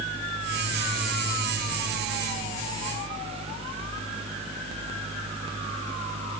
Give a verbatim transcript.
(no speech)